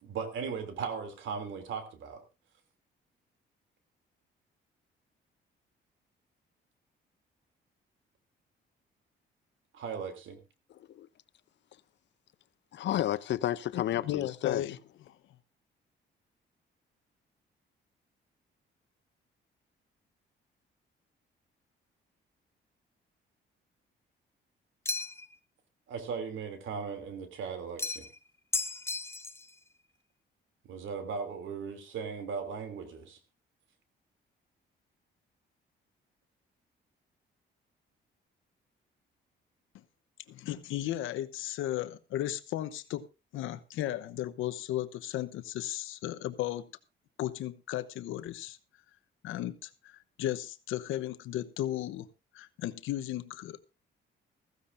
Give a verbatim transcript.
But anyway, the power is commonly talked about. Hi, Alexei. Hi, Alexei. Thanks for coming up to yeah, the stage. Hi. I saw you made a comment in the chat, Alexei. Was that about what we were saying about languages? Yeah, it's a response to, uh, yeah, there was a lot of sentences uh, about putting categories and just uh, having the tool and using uh,